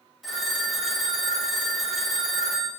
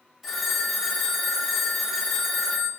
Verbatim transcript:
(no speech)